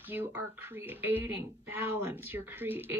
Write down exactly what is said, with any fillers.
You are creating balance. You're creating